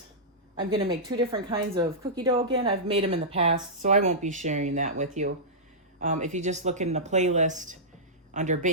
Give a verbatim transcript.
I'm going to make two different kinds of cookie dough again. I've made them in the past, so I won't be sharing that with you. Um, if you just look in the playlist under baking,